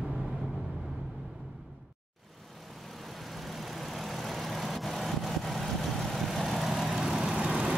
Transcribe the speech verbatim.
(no speech)